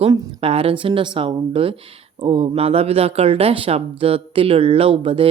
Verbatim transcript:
ക്കും പാരൻസിൻ്റെ സൗണ്ട് മാതാപിതാക്കളുടെ ശബ്ദത്തിലുള്ള ഉപദേശം